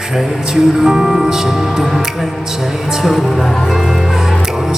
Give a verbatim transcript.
ใครจะรู้ฉันต้องกลั้นใจเท่าไหร่